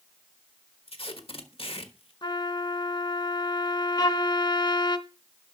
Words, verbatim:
(no speech)